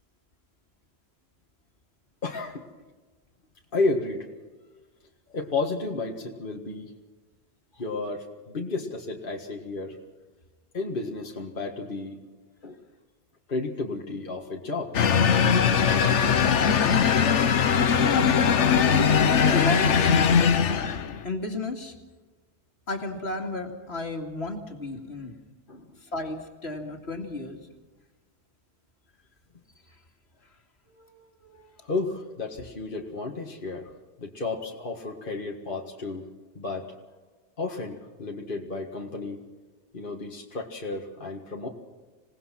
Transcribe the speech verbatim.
I agreed. A positive mindset will be your biggest asset, I say here, in business compared to the predictability of a job. In business, I can plan where I want to be in five, ten, or twenty years. Oh, that's a huge advantage here. The jobs offer career paths too, but often limited by company, you know, the structure and promo.